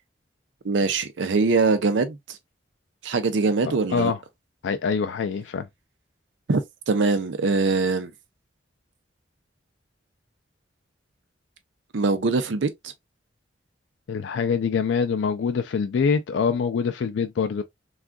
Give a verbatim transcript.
ماشي، هي جماد؟ الحاجة دي جماد اه ولا لأ؟ آه. أي ايوه حقيقي فعلا. تمام. آه، موجودة في البيت؟ الحاجة دي جماد وموجودة في البيت، اه موجودة في البيت برضو.